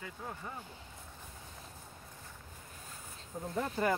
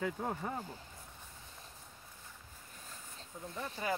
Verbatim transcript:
Kijk wel gaven. Wat hem dat trap.